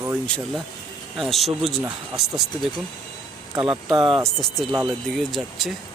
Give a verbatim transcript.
ইনশাল্লাহ। সবুজ না, আস্তে আস্তে দেখুন কালারটা আস্তে আস্তে লালের দিকে যাচ্ছে।